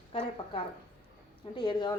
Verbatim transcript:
కరివేపాకు కారం అంటే ఏది కావాలి